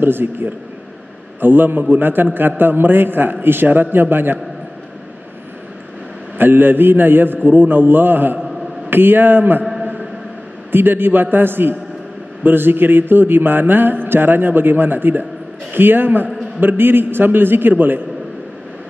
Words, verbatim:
berzikir. Allah menggunakan kata mereka, isyaratnya banyak. Alladzina yadhkurunallaha qiyama. Tidak dibatasi berzikir itu di mana, caranya bagaimana, tidak. Qiyama, berdiri sambil zikir boleh.